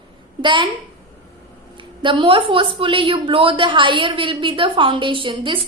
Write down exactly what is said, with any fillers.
Then the more forcefully you blow, the higher will be the foundation. This